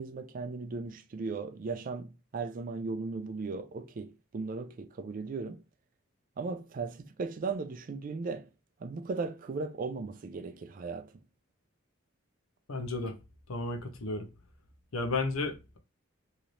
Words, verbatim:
organizma kendini dönüştürüyor. Yaşam her zaman yolunu buluyor. Okey. Bunlar okey. Kabul ediyorum. Ama felsefik açıdan da düşündüğünde bu kadar kıvrak olmaması gerekir hayatın. Bence de. Tamamen katılıyorum. Ya bence